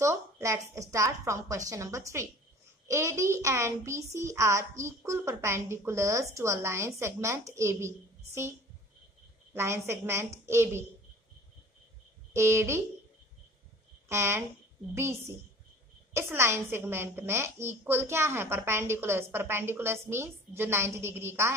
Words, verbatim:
So let's start from question number three. A D and B C are equal perpendiculars to a line segment A B. See, line segment A B. A D and B C. इस line segment में equal क्या है? Perpendiculars. Perpendiculars means जो ninety degree का